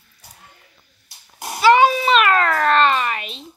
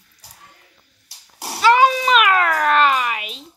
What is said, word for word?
Oh my!